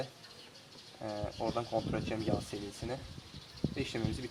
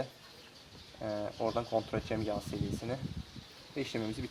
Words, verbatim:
Ee, oradan kontrol edeceğim yağ seviyesini. Ve işlemimizi